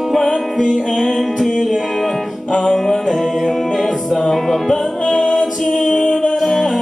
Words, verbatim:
What vi antyder av vad jag missar var bara